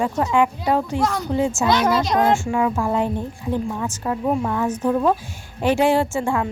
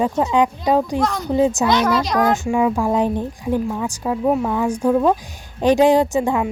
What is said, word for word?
দেখো একটাও তো স্কুলে যায় না, পড়াশোনার বালাই নেই, খালি মাছ কাটবো মাছ ধরবো, এইটাই হচ্ছে ধান।